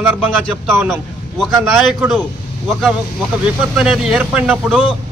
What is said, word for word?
సందర్భంగా చెప్తా ఉన్నాం. ఒక నాయకుడు ఒక ఒక విపత్తు అనేది ఏర్పడినప్పుడు